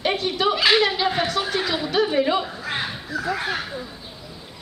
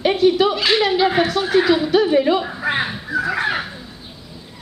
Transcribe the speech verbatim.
Et Quito, il aime bien faire son petit tour de vélo.